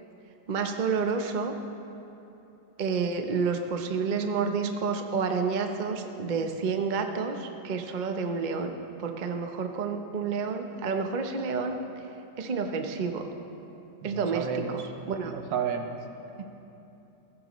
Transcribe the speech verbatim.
Más doloroso, eh, los posibles mordiscos o arañazos de cien gatos que solo de un león, porque a lo mejor con un león, a lo mejor ese león es inofensivo, es No doméstico. sabemos, Bueno, no sabemos.